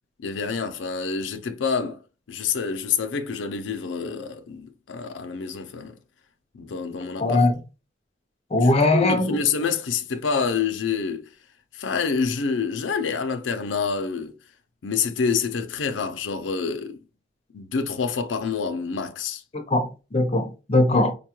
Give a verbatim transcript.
Il y avait rien. Enfin, j'étais pas. Je sais, je savais que j'allais vivre euh, à, à la maison, enfin, dans, dans mon appart. Ouais, Du coup, le ouais, premier semestre, il s'était pas. J'ai. Enfin, je, j'allais à l'internat, euh, mais c'était, c'était très rare, genre euh, deux, trois fois par mois max. d'accord, d'accord, d'accord.